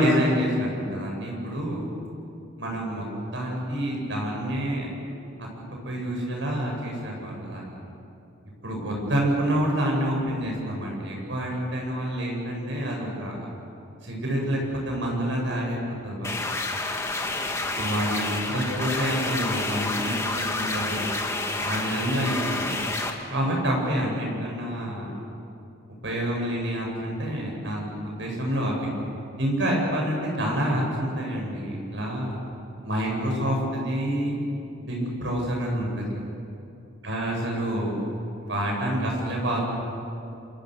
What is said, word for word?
Realisation కదండీ! ఇప్పుడు మనం మొత్తానికి దాన్నే అతుక్కపోయి చూసేలా చేశారు వాళ్ళు దాన్ని. ఇప్పుడు వద్దనుకున్నవాడు దాన్నే ఓపెన్ చేస్తామండి. ఎక్కువ అడిక్ట్ అయిన వాళ్ళేంటంటే అదొక సిగరెట్ లేకపోతే మందులా తయారైపోతారు వాళ్ళు. వాళ్ళు ఉండకపోతే కాబట్టి అవే అన్నిటికన్నా ఉపయోగం లేని యాప్స్ అంటే నా ఉద్దేశంలో అవి. ఇంకా చెప్పాలంటే చాలా యాప్స్ ఉంటాయండి. ఇట్లా మైక్రోసాఫ్ట్‌ది బింగ్ బ్రౌజర్ అని ఉంటది. ఆహ్, అసలు వాడటానికి అస్సలే బాగోదు.